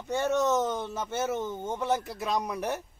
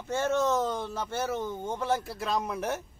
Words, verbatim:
పేరు నా పేరు ఊపలంక గ్రామం అండి.